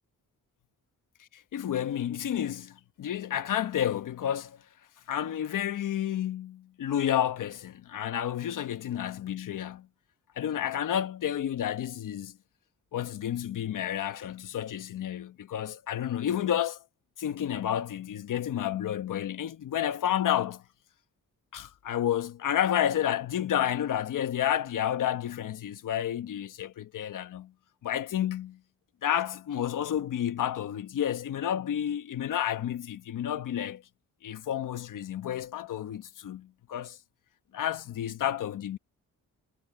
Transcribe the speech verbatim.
If it were me, the thing is, the reason I can't tell because I'm a very loyal person and I will view such a thing as betrayal. I don't know. I cannot tell you that this is what is going to be my reaction to such a scenario because I don't know. Even just thinking about it is getting my blood boiling. And when I found out, I was, and that's why I said that deep down I know that yes, they had their other differences why they separated and all. But I think that must also be a part of it. Yes, it may not be, it may not admit it, it may not be like a foremost reason, but it's part of it too because that's the start of the